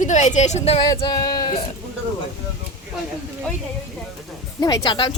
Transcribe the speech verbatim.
হয়েছে সুন্দর হয়েছে ভাই চাটা